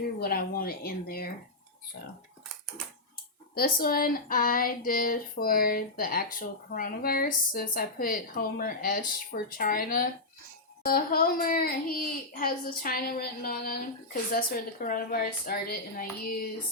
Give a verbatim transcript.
what I wanted in there. So this one I did for the actual coronavirus, since I put Homer etched for China. So Homer, he has the China written on him because that's where the coronavirus started, and I used